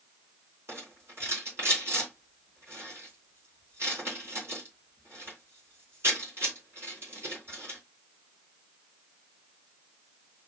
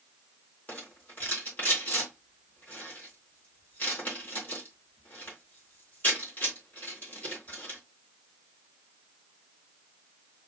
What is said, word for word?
(no speech)